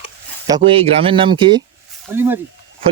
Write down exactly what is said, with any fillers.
কাকু এই গ্রামের নাম কি? ফলিমারি।